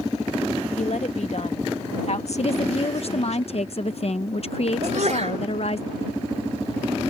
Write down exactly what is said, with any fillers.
You let it be done. Without it is the view which the mind takes of a thing which creates the sorrow that arises.